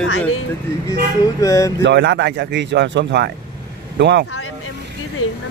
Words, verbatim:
Rồi lát anh sẽ ghi cho em số điện thoại, đúng không? Sao em em cái gì?